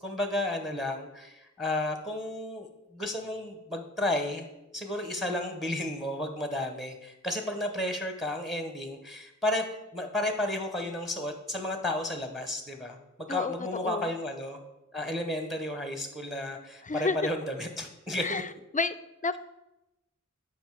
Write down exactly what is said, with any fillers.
Kumbaga ano lang, ah, kung gusto mong mag-try, siguro isa lang bilhin mo, 'wag madami. Kasi 'pag na-pressure ka, ang ending pare ma pare-pareho kayo ng suot sa mga tao sa labas, 'di ba? Magka Oo, magmumukha totoo. kayong ano, ah, elementary or high school na pare-parehong damit, gano'n. May nap